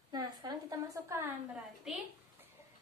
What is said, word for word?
Nah, sekarang kita masukkan. Berarti